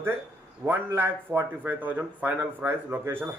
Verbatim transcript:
one lakh forty-five thousand final price location